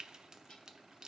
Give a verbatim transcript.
(no speech)